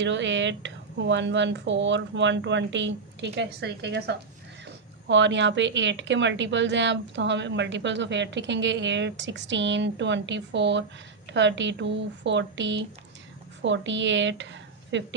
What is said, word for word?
Zero eight one one four one twenty, ठीक है, इस तरीके के साथ। और यहाँ पे एट के मल्टीपल्स हैं, अब तो हम मल्टीपल्स ऑफ एट लिखेंगे। Eight, sixteen, twenty four, thirty two, forty, forty eight, fifty